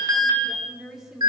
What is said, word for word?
I'll get them very soon.